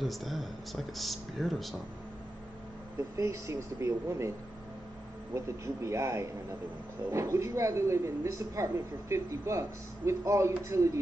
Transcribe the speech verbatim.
What is that? It's like a spirit or something. The face seems to be a woman with a droopy eye and another one closed. Would you rather live in this apartment for fifty bucks with all utilities